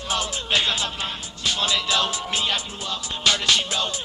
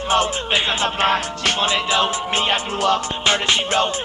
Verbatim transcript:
Face on her blind, she on that dope. Me, I grew up, heard that she wrote.